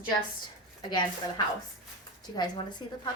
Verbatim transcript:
just, again, for the house. Do you guys want to see the puppy?